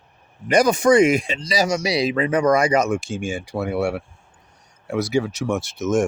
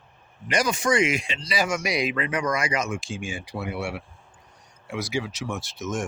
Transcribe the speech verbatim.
Never free, never me. Remember, I got leukemia in twenty eleven. I was given two months to live.